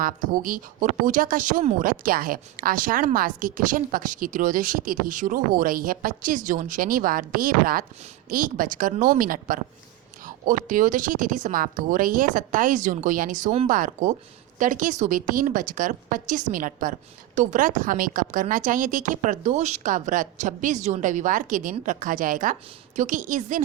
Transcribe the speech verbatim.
समाप्त होगी और पूजा का शुभ मुहूर्त क्या है। आषाढ़ मास के कृष्ण पक्ष की त्रयोदशी तिथि शुरू हो रही है पच्चीस जून शनिवार देर रात एक बजकर नौ मिनट पर और त्रयोदशी तिथि समाप्त हो रही है सत्ताईस जून को यानी सोमवार को तड़के सुबह तीन बजकर पच्चीस मिनट पर। तो व्रत हमें कब करना चाहिए? देखिए, प्रदोष का व्रत छब्बीस जून रविवार के दिन रखा जाएगा, क्योंकि इस दिन